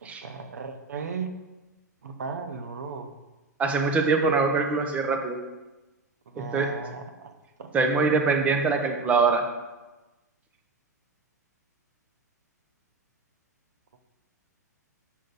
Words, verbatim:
Está re mal, bro. Hace mucho tiempo no hago cálculos así de rápido. Estoy, Nah, estoy muy dependiente de la calculadora.